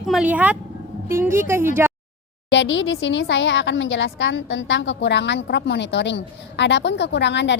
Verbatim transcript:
melihat tinggi kehijauan. Jadi di sini saya akan menjelaskan tentang kekurangan crop monitoring. Adapun kekurangan dari